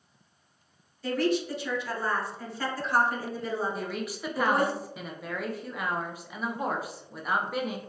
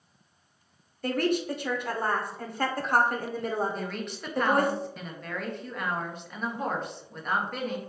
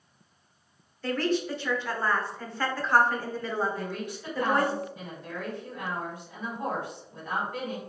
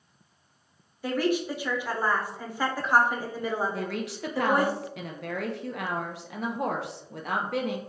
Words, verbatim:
They reached the church at last, and set the coffin in the middle of it. They reached the, the palace boys... in a very few hours, and the horse, without bidding,